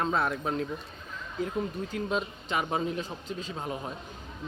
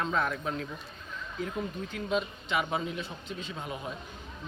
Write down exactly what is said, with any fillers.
আমরা আরেকবার নেব। এরকম দুই তিনবার চারবার নিলে সবচেয়ে বেশি ভালো হয়।